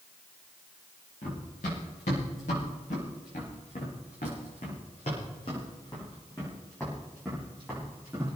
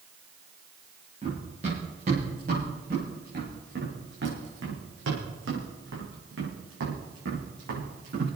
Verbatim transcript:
(no speech)